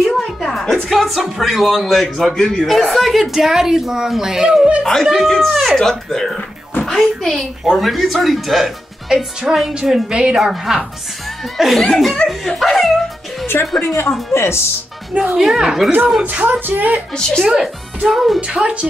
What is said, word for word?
be like that. It's got some pretty long legs, I'll give you that. It's like a daddy long leg. No, it's I not. think it's stuck there. I think. Or maybe it's already dead. It's trying to invade our house. Try putting it on this. No. Yeah. Like, what is Don't this? touch it. It's just Do it. Don't touch it.